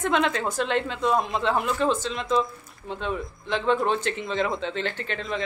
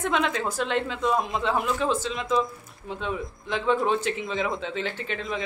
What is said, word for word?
से बनाते हैं हॉस्टल लाइफ में, तो हम मतलब हम लोग के हॉस्टल में तो मतलब लगभग रोज चेकिंग वगैरह होता है, तो इलेक्ट्रिक केटल वगैरह